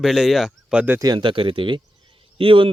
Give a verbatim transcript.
ಬೆಳೆಯ ಪದ್ಧತಿ ಅಂತ ಕರಿತೀವಿ. ಈ ಒಂದು